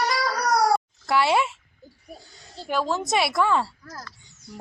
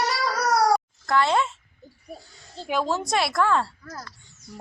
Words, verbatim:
काय आहे? हे उंच आहे का?